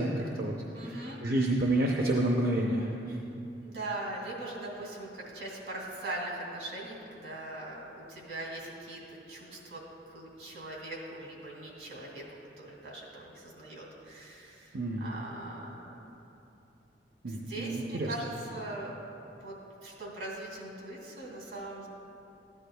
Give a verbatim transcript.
как-то вот жизнь поменять хотя бы на мгновение. Да, либо же, допустим, как часть парасоциальных отношений, когда у тебя есть какие-то чувства к человеку, либо не человеку, который даже этого не сознает. М. А, Здесь, мне Интересно. кажется, вот чтобы развить интуицию, на самом